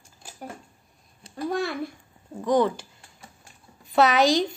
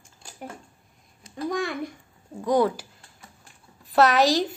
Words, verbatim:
One. Good. Five.